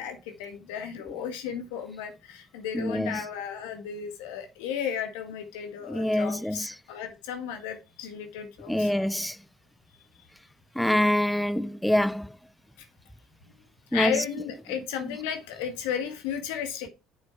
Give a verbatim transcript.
architect and ocean farmer. They don't Yes. have uh, these uh, A I automated uh, Yes. jobs Yes. or some other related jobs. Yes. And yeah. Next. And it's something like it's very futuristic.